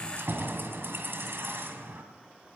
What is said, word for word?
(no speech)